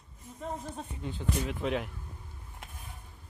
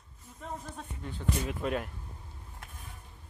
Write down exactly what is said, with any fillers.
Ну це вже зафігня, що ти витворяй.